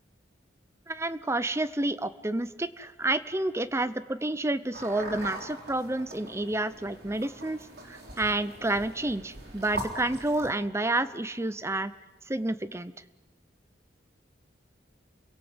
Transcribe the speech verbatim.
I'm cautiously optimistic. I think it has the potential to solve the massive problems in areas like medicines and climate change, but the control and bias issues are significant.